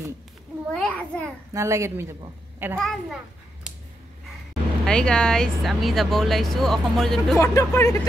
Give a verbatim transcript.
নালাগে তুমি যাব এৰা হাই গাইস আমি যাব ওলাইছো অসমৰ যোনটো ফটো কৰি